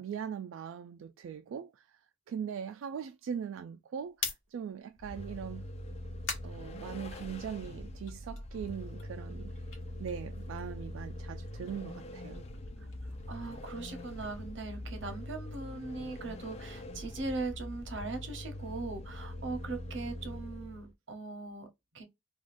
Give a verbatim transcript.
미안한 마음도 들고 근데 하고 싶지는 않고 좀 약간 이런 어 마음의 감정이 뒤섞인 그런 네 마음이 많이 자주 드는 것 같아요. 아 그러시구나. 근데 이렇게 남편분이 그래도 지지를 좀 잘 해 주시고 어 그렇게 좀 어 이렇게